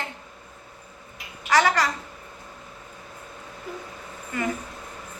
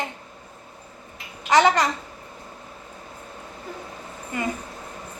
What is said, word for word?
आला का?